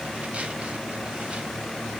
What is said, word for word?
(no speech)